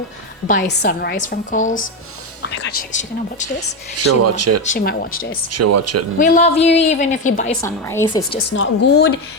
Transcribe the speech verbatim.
by Sunrise from Coles. Oh my God, she, is she gonna watch this? She'll she watch might, it. She might watch this. She'll watch it. And... We love you even if you buy Sunrise. It's just not good.